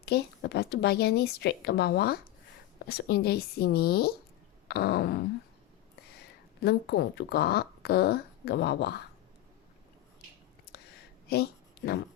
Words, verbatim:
Okay, lepas tu bahagian ni straight ke bawah. Maksudnya dari sini um, lengkung juga ke ke bawah. Okay,